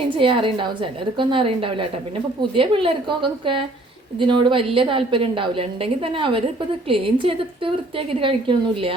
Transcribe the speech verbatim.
ചെയ്യാൻ അറിയുണ്ടാവും, ചിലർക്കൊന്നും അറിയുണ്ടാവില്ല കേട്ടോ. പിന്നെ ഇപ്പോൾ പുതിയ പിള്ളേർക്കൊക്കെ ഇതിനോട് വലിയ താല്പര്യം ഉണ്ടാവില്ല. ഉണ്ടെങ്കിൽ തന്നെ അവരിപ്പോൾ ഇത് ക്ലീൻ ചെയ്തിട്ട് വൃത്തിയാക്കിയിട്ട് കഴിക്കണമൊന്നുമില്ല.